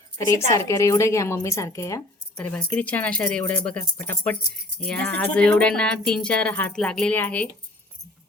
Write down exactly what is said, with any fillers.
तर एक सारख्या रेवड्या घ्या मम्मी सारख्या या. तर बघा किती छान अशा रेवड्या बघा पटापट या. आज रेवड्यांना तीन चार हात लागलेले आहे.